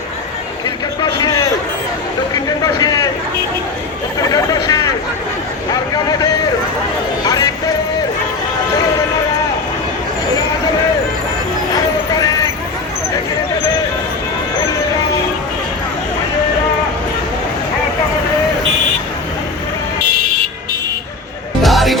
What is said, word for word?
খিলক্ষেতবাসী দক্ষিণবাসী উত্তরঘাটবাসী মার্কামদের আরেকদের জনগণরা শোনা যাবে আরো তারিখ এগিয়ে যাবে অন্যরা ভাইয়েরা মার্কামদের